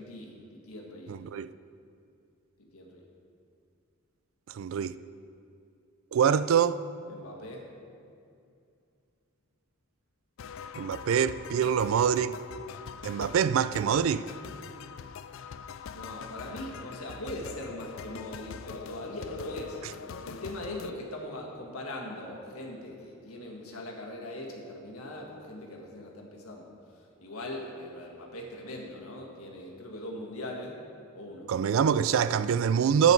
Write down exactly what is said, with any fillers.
Titian Rey. Henry. Titian Rey. Henry. Cuarto. Mbappé. Mbappé, Pirlo, Modric. ¿Mbappé es más que Modric? No, para mí, o sea, puede ser más que Modric, pero todavía no lo es. El tema es lo que estamos comparando. Gente que tiene ya la carrera hecha y terminada con gente que recién la está empezando. Igual, Mbappé es tremendo, ¿no? Tiene, creo que dos mundiales. O uno. Convengamos que ya es campeón del mundo.